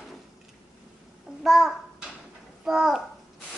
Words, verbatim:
Ba. Ba.